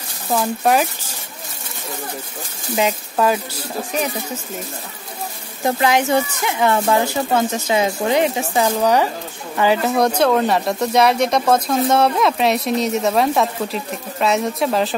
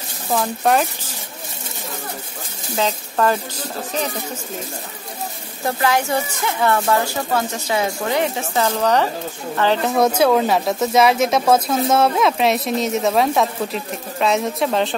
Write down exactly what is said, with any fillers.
front parts, back parts. Okay, এটা হচ্ছে sleeve. তো প্রাইস হচ্ছে বারোশো পঞ্চাশ টাকা করে। এটা সালোয়ার আর এটা হচ্ছে ওড়নাটা। তো যার যেটা পছন্দ হবে আপনারা এসে নিয়ে যেতে পারেন তাঁতকুটির থেকে। প্রাইস হচ্ছে বারোশো